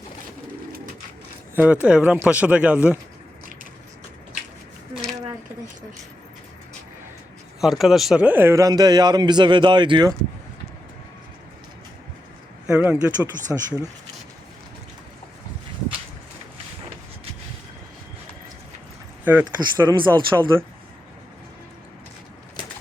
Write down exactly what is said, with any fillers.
Evet, Evren Paşa da geldi. Merhaba arkadaşlar. Arkadaşlar, Evren de yarın bize veda ediyor. Evren geç otur sen şöyle. Evet, kuşlarımız alçaldı.